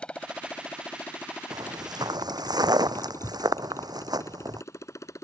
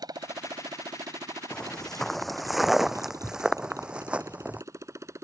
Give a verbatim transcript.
(no speech)